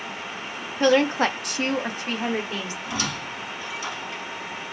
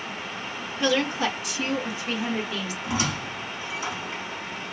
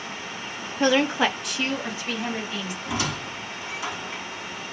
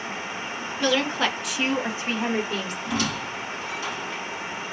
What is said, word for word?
Children collect two or three hundred beans.